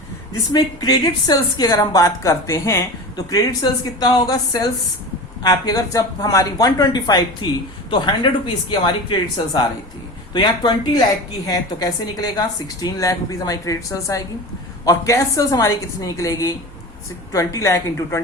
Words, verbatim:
जिसमें credit sales की अगर हम बात करते हैं तो क्रेडिट सेल्स कितना होगा, सेल्स आपकी अगर जब हमारी वन ट्वेंटी फाइव थी तो हंड्रेड रुपीज की हमारी क्रेडिट सेल्स आ रही थी, तो यहाँ ट्वेंटी लाख की है तो कैसे निकलेगा, सिक्सटीन लाख रुपीज हमारी क्रेडिट सेल्स आएगी। और कैश सेल्स हमारी कितनी निकलेगी, ट्वेंटी लाख इंटू